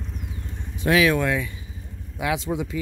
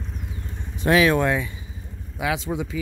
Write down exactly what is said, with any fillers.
So anyway, that's where the